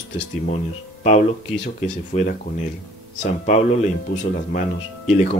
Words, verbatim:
testimonios. Pablo quiso que se fuera con él. San Pablo le impuso las manos y le